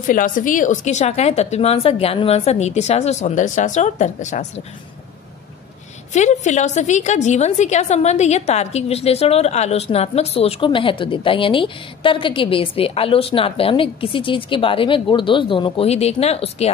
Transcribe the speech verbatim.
Philosophy उसकी शाखाएं तत्वमीमांसा, ज्ञान मीमांसा, नीति शास्त्र, सौंदर्य शास्त्र और तर्कशास्त्र। फिर फिलॉसफी का जीवन से क्या संबंध है? यह तार्किक विश्लेषण और आलोचनात्मक सोच को महत्व देता है, यानी तर्क के बेस पे आलोचनात्मक, हमने किसी चीज के बारे में गुण दोष दोनों को ही देखना है, उसके